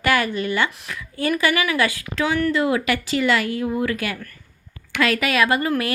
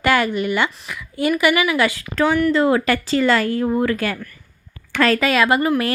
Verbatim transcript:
ಆಗಲಿಲ್ಲ. ಏನಕ್ಕಂದರೆ ನಂಗೆ ಅಷ್ಟೊಂದು ಟಚ್ ಇಲ್ಲ ಈ ಊರಿಗೆ ಆಯಿತಾ. ಯಾವಾಗಲೂ ಮೇನ್